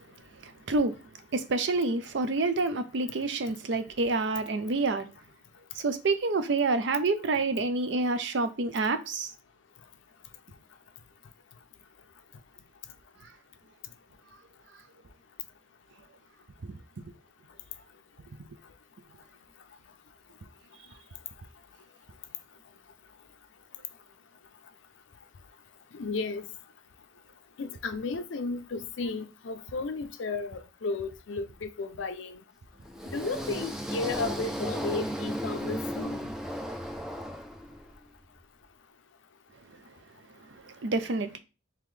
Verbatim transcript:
True, especially for real time applications like A R and V R. So, speaking of A R, have you tried any A R shopping apps? Yes, it's amazing to see how furniture or clothes look before buying. Do you think A R will reshape e-commerce? Definitely.